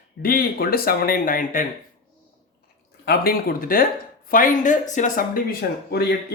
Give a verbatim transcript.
D equal to seven eight nine ten அப்படின்னு கொடுத்துட்டு find சில சப்டிவிஷன் ஒரு எட்